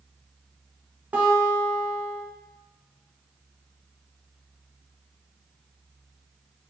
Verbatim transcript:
(no speech)